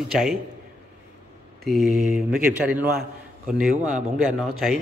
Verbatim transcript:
cháy thì mới kiểm tra đến loa. Còn nếu mà bóng đèn nó cháy